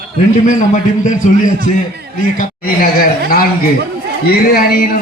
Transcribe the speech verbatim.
ரெண்டுமே நம்ம டீம் தான் சொல்லியாச்சு. நீங்க நகர் நான்கு இரு அணியினர்